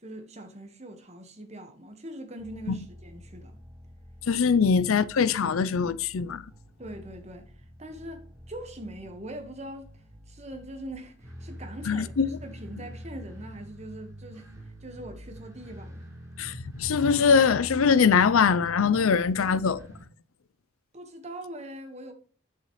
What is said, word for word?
就是小程序有潮汐表吗？确实根据那个时间去的。就是你在退潮的时候去吗？对对对，但是就是没有，我也不知道是就是那是港彩视频在骗人呢，还是就是就是就是我去错地方了。是不是是不是你来晚了，然后都有人抓走了？不知道哎，我有